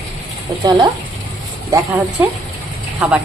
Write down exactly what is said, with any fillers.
তো চলো দেখা হচ্ছে খাবার।